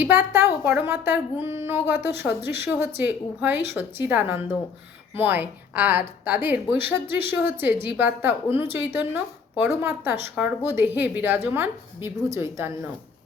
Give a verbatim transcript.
জীবাত্মা ও পরমাত্মার গুণগত সদৃশ্য হচ্ছে উভয়ই সচ্চিদানন্দময়, আর তাদের বৈসাদৃশ্য হচ্ছে জীবাত্মা অনুচৈতন্য, পরমাত্মা সর্বদেহে বিরাজমান বিভু চৈতন্য।